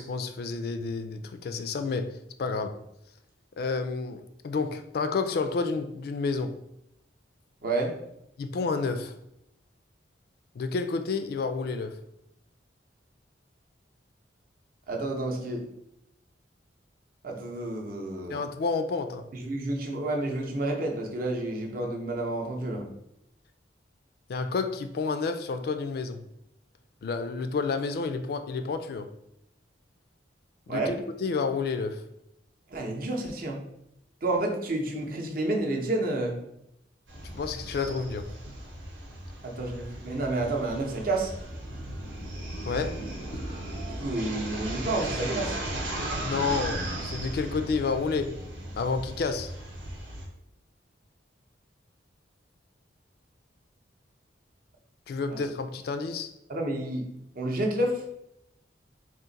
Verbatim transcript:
On se faisait des, des- des trucs assez simples, mais c'est pas grave. Euh, donc, t'as un coq sur le toit d'une d'une maison. Ouais. Il pond un œuf. De quel côté il va rouler l'œuf? Attends, attends, parce que. Attends, attends, attends, C'est un attends. toit en pente, hein. Je, veux je veux que tu me... Ouais, mais je veux que tu me répètes, parce que là, j'ai j'ai peur de mal avoir entendu, là. Il y a un coq qui pond un œuf sur le toit d'une maison. La- le toit de la maison, il est, point, il est pointu, hein. De quel Ouais. côté il va rouler l'œuf? Putain, elle est dure, celle-ci, hein. Toi, en fait, tu, tu me critiques les miennes et les tiennes. euh, Je pense que tu la trouves dur. Attends, je... Mais non, mais attends, mais un œuf, ça casse. Ouais? Du coup, il il est temps, ça casse. Non, c'est de quel côté il va rouler avant qu'il casse. Tu veux peut-être un petit indice? Attends, mais il- on le jette l'œuf?